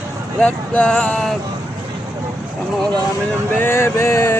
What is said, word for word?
Vlog vlog. Ang mga ramen ng bebe.